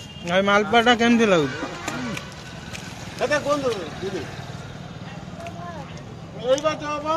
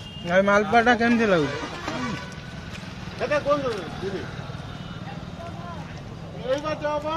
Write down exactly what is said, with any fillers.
भाई मालपाटा केमती लगुच